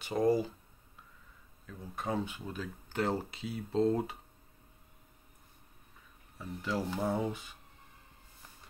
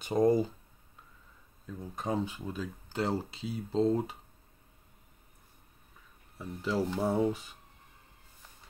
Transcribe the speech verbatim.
tall. It will come with a Dell keyboard and Dell mouse.